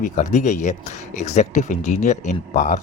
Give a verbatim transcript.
भी कर दी गई है। एग्जीक्यूटिव इंजीनियर इन पावर